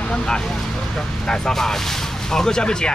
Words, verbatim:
来，来三百，好，搁啥物食？